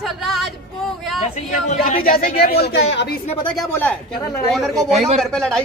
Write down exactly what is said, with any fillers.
चल रहा आज वो हो गया। जैसे ये बोल, अभी जैसे ये बोल के है, अभी इसने पता क्या बोला है, ओनर को बोला घर पे लड़ाई